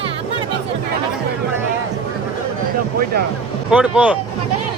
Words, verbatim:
போடு போ.